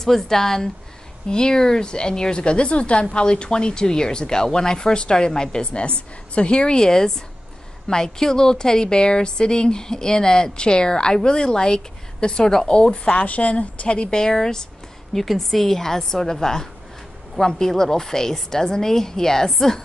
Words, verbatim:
This was done years and years ago. This was done probably twenty-two years ago when I first started my business. So here he is, my cute little teddy bear sitting in a chair. I really like the sort of old-fashioned teddy bears. You can see he has sort of a grumpy little face, doesn't he? Yes.